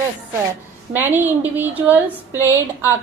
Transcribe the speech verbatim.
Yes, sir. Many individuals played a